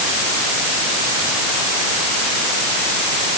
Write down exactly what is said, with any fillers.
(no speech)